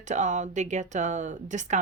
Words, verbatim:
uh, they get a discount